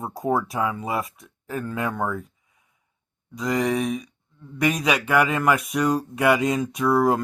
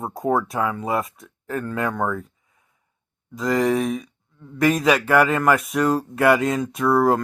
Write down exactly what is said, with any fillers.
record time left in memory. The bee that got in my suit got in through a